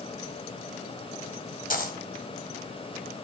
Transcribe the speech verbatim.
(no speech)